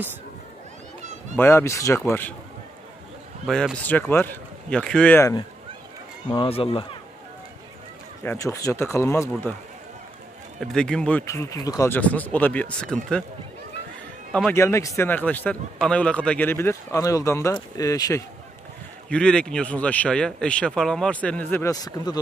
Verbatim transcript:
Bayağı bir sıcak var. Bayağı bir sıcak var. Yakıyor yani. Maazallah. Yani çok sıcakta kalınmaz burada. E bir de gün boyu tuzlu tuzlu kalacaksınız. O da bir sıkıntı. Ama gelmek isteyen arkadaşlar ana yola kadar gelebilir. Ana yoldan da e, şey yürüyerek iniyorsunuz aşağıya. Eşya falan varsa elinizde biraz sıkıntı da